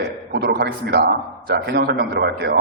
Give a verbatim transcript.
보도록 하겠습니다. 자, 개념 설명 들어갈게요.